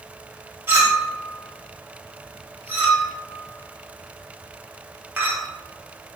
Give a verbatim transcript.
(no speech)